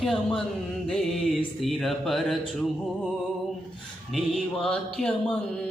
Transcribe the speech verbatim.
వాక్యమందే స్థిరపరచుము నీ వాక్యమందే